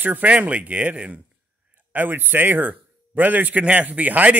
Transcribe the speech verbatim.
her family get, and I would say her brothers couldn't have to be hiding